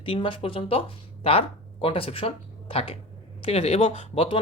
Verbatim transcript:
তিন মাস পর্যন্ত তার কন্ট্রাসেপশন থাকে, ঠিক আছে। এবং বর্তমানে